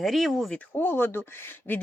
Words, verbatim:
гріву, від холоду, від